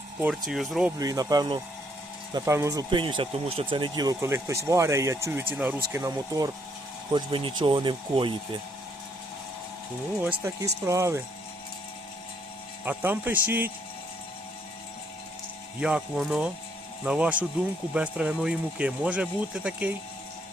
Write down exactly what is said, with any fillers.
порцію зроблю і напевно, напевно зупинюся, тому що це не діло, коли хтось варить, я чую ці нагрузки на мотор, хоч би нічого не вкоїти. Ну ось такі справи. А там пишіть, як воно, на вашу думку, без трав'яної муки може бути такий